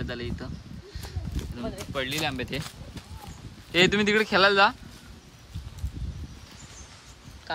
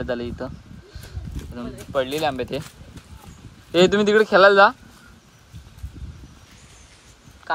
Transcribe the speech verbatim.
झाले इथं पडलेले आंबे ते. हे तुम्ही तिकडे खेळायला जा.